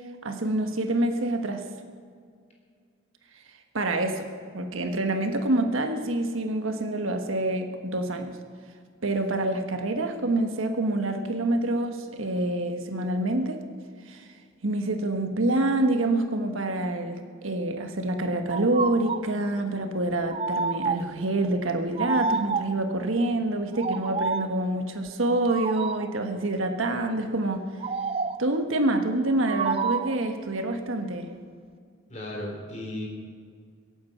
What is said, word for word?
hace unos siete meses atrás. Para eso, porque entrenamiento como tal, sí, sí vengo haciéndolo hace dos años. Pero para las carreras comencé a acumular kilómetros eh, semanalmente y me hice todo un plan, digamos, como para eh, hacer la carga calórica, para poder adaptarme a los gel de carbohidratos mientras iba corriendo, viste que no va perdiendo como mucho sodio y te vas deshidratando, es como todo un tema, todo un tema, de verdad tuve que estudiar bastante. Claro, y